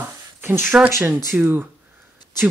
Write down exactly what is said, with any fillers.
construction to